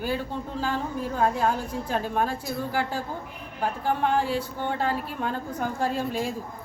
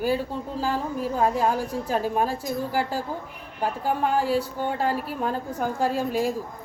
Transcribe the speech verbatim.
వేడుకుంటున్నాను. మీరు అది ఆలోచించండి. మన చెరువు గట్టకు బతుకమ్మ వేసుకోవడానికి మనకు సౌకర్యం లేదు.